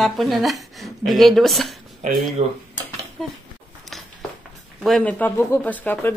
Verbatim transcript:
Tapon na na. Bigay doon sa... Ay, Mingo. Boy, may pabuko. Pas kapal.